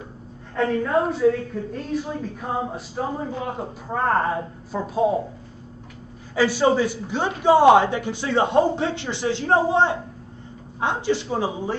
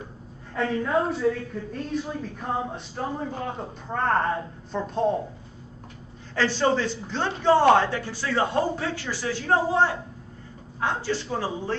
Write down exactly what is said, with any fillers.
And he knows that it could easily become a stumbling block of pride for Paul. And so this good God that can see the whole picture says, you know what? I'm just going to leave